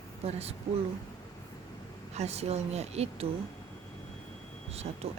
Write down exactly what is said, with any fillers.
per sepuluh. Hasilnya itu satu